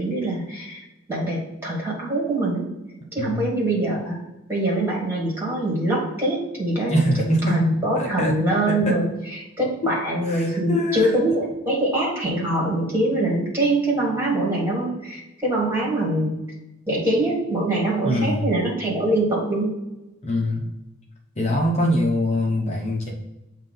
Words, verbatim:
như là bạn bè thời thơ ấu của mình á, chứ không có giống như bây giờ. Bây giờ mấy bạn này gì có gì lóc kết gì đó chụp hình post hình lên rồi kết bạn rồi chưa đúng mấy cái app hẹn hò này kia, là cái cái văn hóa mỗi ngày nó cái văn hóa mà giải trí á, mỗi ngày nó mỗi khác nên là nó thay đổi liên tục luôn. Ừ. Thì đó có nhiều bạn trẻ